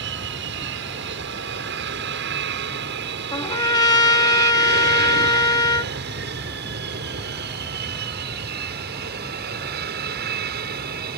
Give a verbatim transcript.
(no speech)